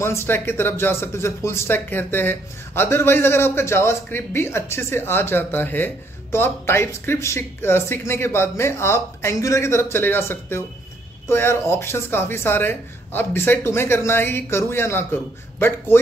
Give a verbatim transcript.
One stack की तरफ जा सकते हो, जैसे फुल स्टैक कहते हैं। अदरवाइज अगर आपका जावास्क्रिप्ट भी अच्छे से आ जाता है तो आप टाइपस्क्रिप्ट सीखने के बाद में आप एंगुलर की तरफ चले जा सकते हो। तो यार ऑप्शंस काफी सारे हैं, आप डिसाइड तुम्हें करना है कि करूं या ना करूं, बट कोई